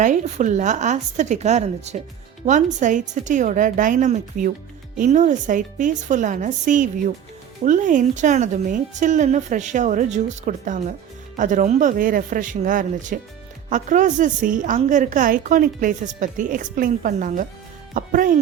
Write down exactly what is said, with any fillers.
Ride ஃபுல்லாக ஆஸ்தட்டிக்காக இருந்துச்சு. One side சிட்டியோட dynamic view, இன்னொரு சைட் பீஸ்ஃபுல்லான சீ வியூ. உள்ளே என்ட்ரானதுமே சில்லுன்னு ஃப்ரெஷ்ஷாக ஒரு ஜூஸ் கொடுத்தாங்க. அது ரொம்பவே ரெஃப்ரெஷிங்காக இருந்துச்சு. அக்ராஸ் த சீ அங்கே இருக்க ஐகானிக் பிளேசஸ் பற்றி எக்ஸ்பிளைன் பண்ணாங்க. அப்புறம்